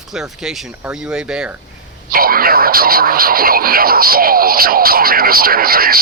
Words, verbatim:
Clarification, are you a bear? America will never fall to communist invasion.